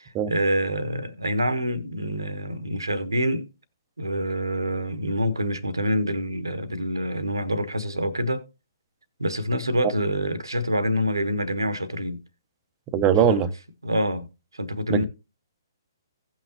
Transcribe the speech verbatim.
فاهم. آه، أي نعم. م- مشاغبين، آه، ممكن مش مهتمين بال... بال... إنهم يحضروا الحصص أو كده. بس في نفس الوقت آه، اكتشفت بعدين إن هم جايبين مجاميع وشاطرين. لا لا ف... والله. ف... آه فأنت كنت مج... مين؟